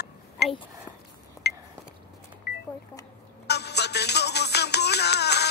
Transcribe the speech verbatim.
Ay.